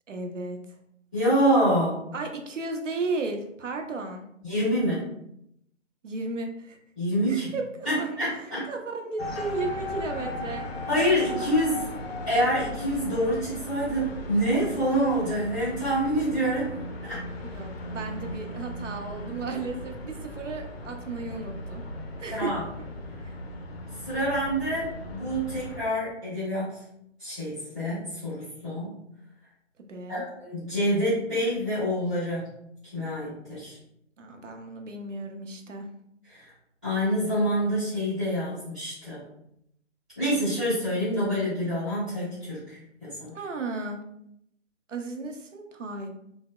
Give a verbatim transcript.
Ya Ay iki yüz değil. Pardon. yirmi mi? yirmi. yirmi ki. Kafam, kafam gitti. yirmi kilometre. Hayır iki yüz, eğer iki yüz doğru çıksaydı ne falan olacak diye tahmin ediyorum. Yok. Bende bir hata oldu maalesef. Bir sıfırı atmayı unuttum. Tamam. Sıra bende. Bu tekrar edebiyat şeysi, sorusu. Tabii. Cevdet Bey ve oğulları kime aittir? Aa, ben bunu bilmiyorum işte. Aynı zamanda şeyi de yazmıştı. Neyse şöyle söyleyeyim. Nobel ödülü alan tek Türk yazar. Ha, Aziz Nesin Tay.